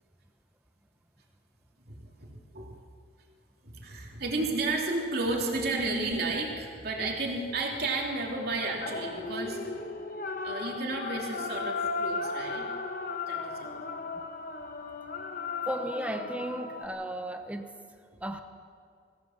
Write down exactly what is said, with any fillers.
I think there are some clothes which I really like, but I can I can never buy actually because uh, you cannot wear such sort of clothes, right? That is it. For me, I think uh, it's a